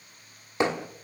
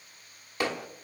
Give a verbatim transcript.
(no speech)